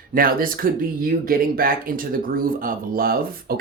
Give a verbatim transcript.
Now, this could be you getting back into the groove of love, okay?